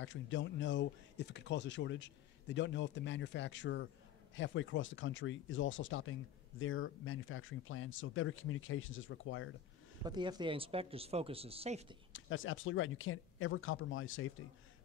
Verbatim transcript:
Actually, don't know if it could cause a shortage. They don't know if the manufacturer halfway across the country is also stopping their manufacturing plans, so better communications is required. But the F D A inspector's focus is safety. That's absolutely right. You can't ever compromise safety.